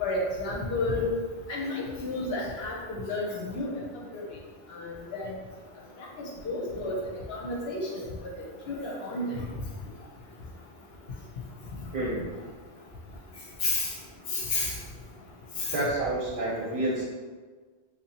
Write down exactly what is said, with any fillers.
For example, I might use an app to learn new vocabulary and then uh, practice those words in a conversation with a tutor online. Hmm, that sounds like a real